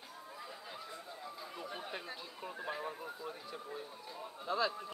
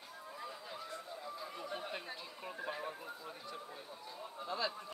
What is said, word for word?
উপর থেকে ঠিক করে তো বারবার করে করে দিচ্ছে বই দাদা।